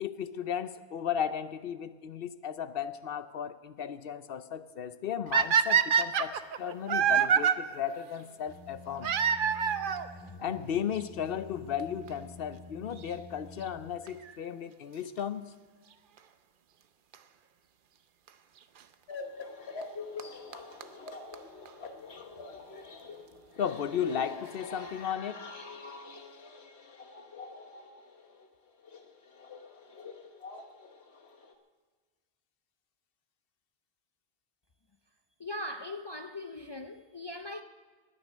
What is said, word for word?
if students over identity with English as a benchmark for intelligence or success, their mindset becomes externally validated rather than self-affirmed, and they may struggle to value themselves, you know, their culture unless it's framed in English terms. So, would you like to say something on it? Yeah, in conclusion, E M I